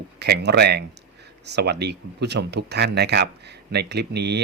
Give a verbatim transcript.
แข็งแรงสวัสดีคุณผู้ชมทุกท่านนะครับในคลิปนี้